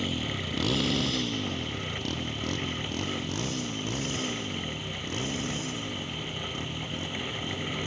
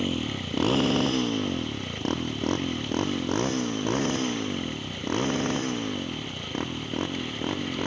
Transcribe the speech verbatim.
(no speech)